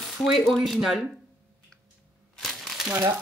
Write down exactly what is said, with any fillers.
fouet original. Voilà.